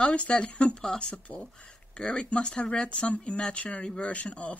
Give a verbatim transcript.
How is that impossible? Gerwig must have read some imaginary version of